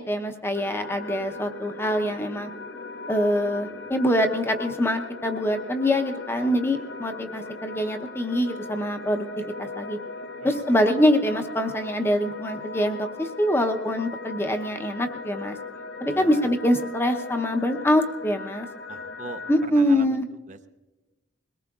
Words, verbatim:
Kayak mas kayak ada suatu hal yang emang, eee, ya buat ningkatin semangat kita buat kerja gitu kan. Jadi motivasi kerjanya tuh tinggi gitu sama produktivitas lagi. Terus sebaliknya gitu ya Mas, kalau misalnya ada lingkungan kerja yang toksis sih walaupun pekerjaannya enak gitu ya Mas, tapi kan bisa bikin stres sama burnout gitu ya Mas. Nah, aku pernah ngalamin Mhm. juga sih.